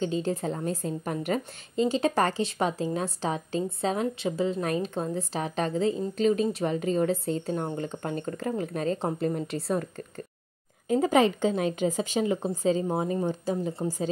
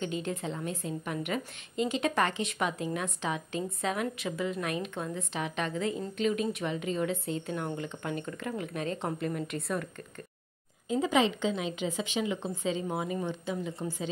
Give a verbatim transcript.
Details எல்லாமே send பண்ணுறேன். என்கிட்ட பேக்கேஜ் பார்த்தீங்கன்னா ஸ்டார்டிங் செவன் ட்ரிபிள் நைனுக்கு வந்து ஸ்டார்ட் ஆகுது. இன்க்ளூடிங் ஜுவல்லரியோடு சேர்த்து நான் உங்களுக்கு பண்ணி கொடுக்குறேன். உங்களுக்கு நிறைய காம்ப்ளிமெண்ட்ரிஸும் இருக்குது. இந்த ப்ரைட்க்கு நைட் ரிசப்ஷன் லுக்கும் சரி, மார்னிங் முகூர்த்தம் லுக்கும் சரி